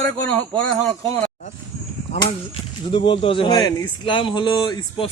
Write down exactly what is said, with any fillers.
আমার যদি বলতে ইসলাম হলো